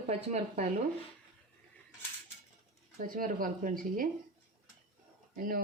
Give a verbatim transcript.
పచ్చిమిరపకాయలు పచ్చిమిరపకాయలు ఫ్రెండ్స్ ఇవి అన్నీ